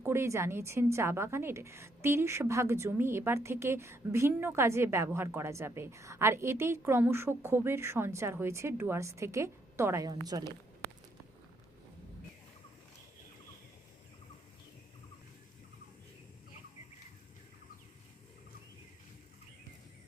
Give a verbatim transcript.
করে জানিয়েছেন চা বাগানের তিরিশ ভাগ জমি এবার থেকে ভিন্ন কাজে ব্যবহার করা যাবে। আর এতেই ক্রমশ ক্ষোভের সঞ্চার হয়েছে ডুয়ার্স থেকে তরাই অঞ্চলে।